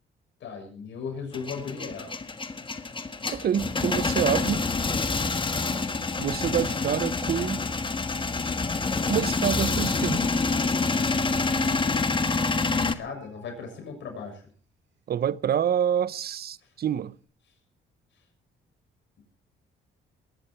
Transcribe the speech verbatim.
Tá, e eu resolvo abrir ela. Ok, então você abre. Você dá de cara com uma escada à sua esquerda. Escada? Ela vai pra cima ou pra baixo? Ela vai pra cima.